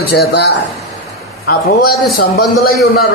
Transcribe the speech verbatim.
చేత అపవాది సంబంధులై ఉన్నారు.